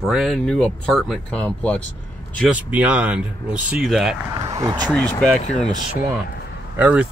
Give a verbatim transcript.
brand new apartment complex just beyond. We'll see that. The trees back here in the swamp. Everything.